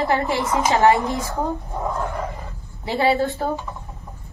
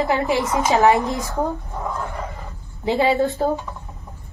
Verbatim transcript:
करके इसे चलाएंगे इसको। देख रहे हैं दोस्तों,